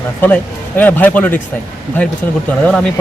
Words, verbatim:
ফলে ভাই পলিটিক্স নাই, ভাইয়ের পিছনে ঘুরতে হয় না। যেমন আমি